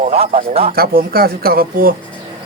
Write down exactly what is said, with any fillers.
เนาะบัดนี้เนาะครับผมเก้าสิบเก้าครับปู